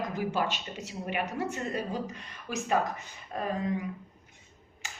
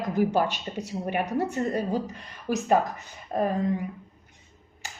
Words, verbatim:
ви бачите по цьому варіанту. Ну, це от ось так.